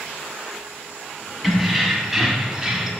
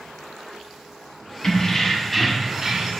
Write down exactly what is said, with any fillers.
(no speech)